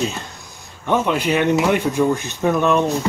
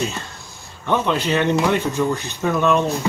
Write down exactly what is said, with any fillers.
I don't think she had any money for jewelry. She spent it all on